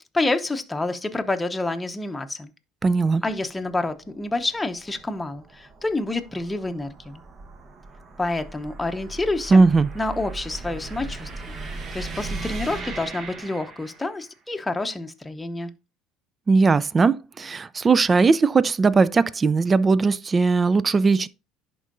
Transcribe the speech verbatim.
Появится усталость и пропадет желание заниматься. Поняла. А если, наоборот, небольшая и слишком мало, то не будет прилива энергии. Поэтому ориентируйся Мгм. на общее свое самочувствие. То есть после тренировки должна быть легкая усталость и хорошее настроение. Ясно. Слушай, а если хочется добавить активность для бодрости, лучше увеличить